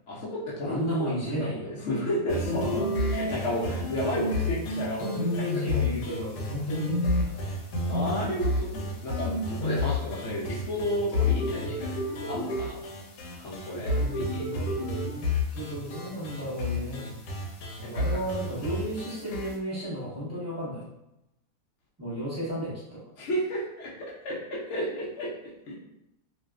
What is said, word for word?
あそこってあんなもんいじれないんです。そうなんかもうやばいことしてきたらもう文化人もいるけど本当にあれなんかここで話とかねディスコードとか見に行ったりあんのかな観光で見に行くあれはなんかどういうシステムで運営してるのか本当に分かんない。もう妖精さんだよきっと